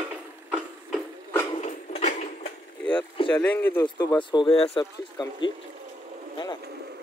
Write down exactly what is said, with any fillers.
ये अब चलेंगे दोस्तों, बस हो गया सब चीज़ कंप्लीट है ना।